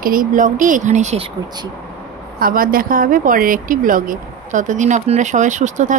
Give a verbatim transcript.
এই ব্লগটি এখানেই শেষ করছি। আবার দেখা হবে পরের একটি ব্লগে। ততদিন আপনারা সবাই সুস্থ থাকুন।